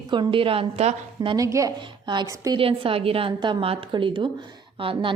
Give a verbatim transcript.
ಕೊಂಡಿರೋ ಅಂಥ ನನಗೆ ಎಕ್ಸ್ಪೀರಿಯನ್ಸ್ ಆಗಿರೋ ಅಂಥ ಮಾತುಗಳಿದು. ನನ್ನ